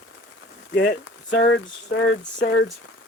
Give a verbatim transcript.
Get Surge, Surge, Surge.